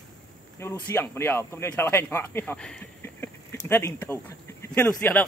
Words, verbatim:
nhô lu xiềng mà điều không nhô chào anh nhỏ nó đình tàu nhô lu xiềng đâu